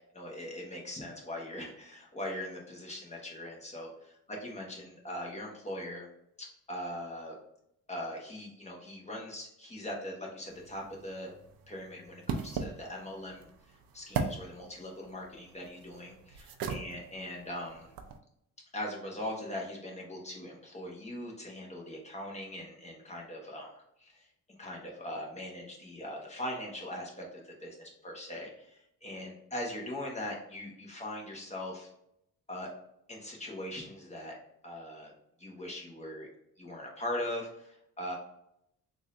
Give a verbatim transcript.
You know, it, it makes sense why you're why you're in the position that you're in. So, like you mentioned, uh, your employer, uh, uh, he, you know, he runs. He's at the, like you said, the top of the pyramid when it comes to the M L M schemes or the multi-level marketing that he's doing, and and um, as a result of that, he's been able to employ you to handle the accounting and and kind of um and kind of uh, manage the uh, the financial aspect of the business per se. And as you're doing that, you you find yourself uh, in situations that uh, you wish you were you weren't a part of. Uh,